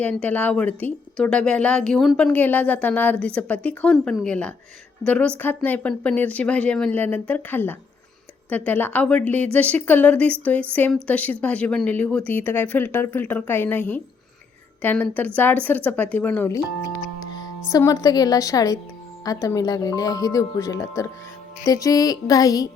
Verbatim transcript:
आणि त्याला आवडती. तो डब्याला घेऊन पण गेला, जाताना अर्धी चपाती खाऊन पण गेला. दररोज खात नाही, पण पनीरची भाजी म्हणल्यानंतर खाल्ला. तर त्याला आवडली. जशी कलर दिसतोय सेम तशीच भाजी बनलेली होती. इथं काही फिल्टर फिल्टर काही नाही. त्यानंतर जाडसर चपाती बनवली. समर्थ गेला शाळेत. आता मी लागलेली आहे देवपूजेला. तर त्याची घाई